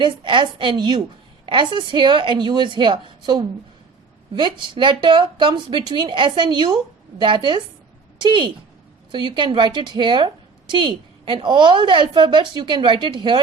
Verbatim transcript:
is S and U. S is here and U is here. So which letter comes between S and U? That is T. So you can write it here, T. And all the alphabets you can write it here